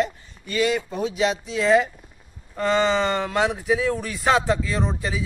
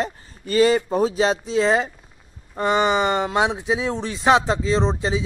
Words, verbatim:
ये पहुंच जाती है मान के चलिए उड़ीसा तक ये रोड चली